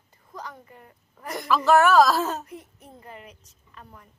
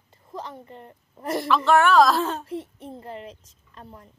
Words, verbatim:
Who anger? Anger? He encouraged Amon.